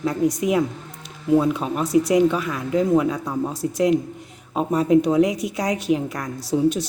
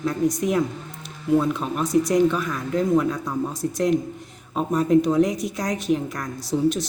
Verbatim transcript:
แมกนีเซียมมวลของออกซิเจนก็หารด้วยมวลอะตอมออกซิเจนออกมาเป็นตัวเลขที่ใกล้เคียงกัน ศูนย์จุด